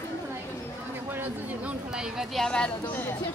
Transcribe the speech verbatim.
吃出来一个名东西，或者自己弄出来一个 D I Y 的东西。